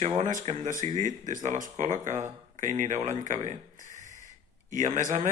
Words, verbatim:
Bona és que hem decidit des de l'escola que, que hi anireu l'any que ve. I a més a més